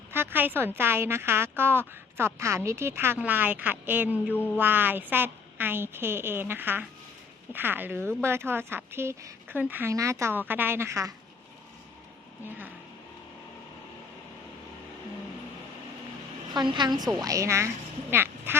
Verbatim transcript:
ถ้าใครสนใจนะคะก็สอบถามได้ที่ทางไลน์ค่ะ N U Y Z I K A นะคะนี่ค่ะหรือเบอร์โทรศัพท์ที่ขึ้นทางหน้าจอก็ได้นะคะนี่ค่ะค่อนข้างสวยนะเนี่ยถ้า